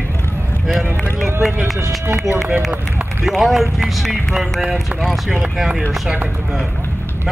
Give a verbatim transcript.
and a particular privilege as a school board member. The R O T C programs in Osceola County are second to none.